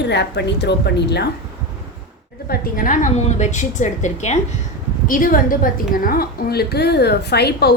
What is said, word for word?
Rape பண்ணி throw பண்ணிடலாம். அடுத்து பார்த்திங்கன்னா நான் மூணு பெட்ஷீட்ஸ் எடுத்திருக்கேன். இது வந்து பார்த்திங்கன்னா உங்களுக்கு ஃபைவ் பவுச்